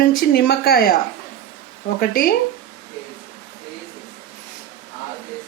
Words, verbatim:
నుంచి నిమ్మకాయ ఒకటి,